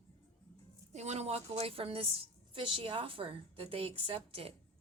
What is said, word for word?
They want to walk away from this fishy offer that they accepted.